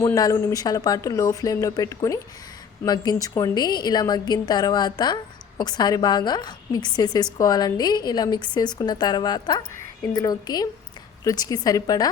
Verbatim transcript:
మూడు నాలుగు నిమిషాల పాటు లో ఫ్లేమ్లో పెట్టుకుని మగ్గించుకోండి. ఇలా మగ్గిన తర్వాత ఒకసారి బాగా మిక్స్ చేసేసుకోవాలండి. ఇలా మిక్స్ చేసుకున్న తర్వాత ఇందులోకి రుచికి సరిపడా